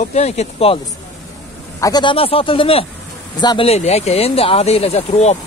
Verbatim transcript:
Xo'p, ketib qoldik. Aka, dama sotildimi? Biz ham bilaylik aka. Endi aqdinglarcha turib